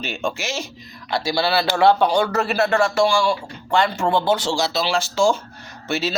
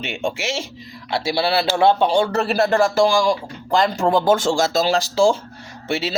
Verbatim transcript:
Okay? At di man na daw pang order gina daw atong kuan probables ug atong last to. Pwede na